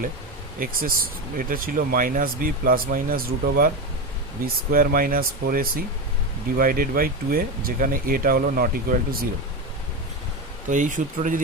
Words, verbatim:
X এটা ছিল minus B plus minus root over B square minus four A C divided by two এ, যেখানে এটা হলো not equal to zero. তো এই সূত্রটা যদি